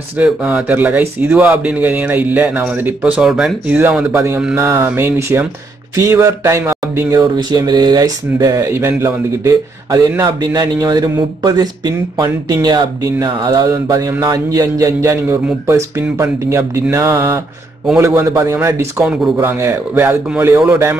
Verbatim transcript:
தெரியல கைஸ். இதுவா அப்படின்னு கேட்டீங்கன்னா இல்லை, நான் வந்துட்டு இப்போ சொல்கிறேன். இதுதான் வந்து பார்த்தீங்கன்னா மெயின் விஷயம். ஃபீவர் டைம் அப்படிங்கிற ஒரு விஷயம் இருக்குது கைஸ் இந்த இவெண்ட்டில் வந்துக்கிட்டு. அது என்ன அப்படின்னா, நீங்கள் வந்துட்டு முப்பது ஸ்பின் பண்ணிட்டீங்க அப்படின்னா, அதாவது வந்து பார்த்தீங்கன்னா அஞ்சு அஞ்சு அஞ்சா நீங்கள் ஒரு முப்பது ஸ்பின் பண்ணிட்டீங்க அப்படின்னா உங்களுக்கு வந்து பார்த்தீங்கன்னா டிஸ்கவுண்ட் கொடுக்குறாங்க. அதுக்கு முதல்ல எவ்வளோ டேமேஜ்